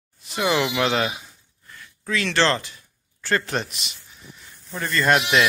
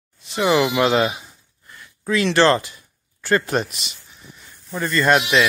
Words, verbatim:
So, Mother, green dot, triplets, what have you had then?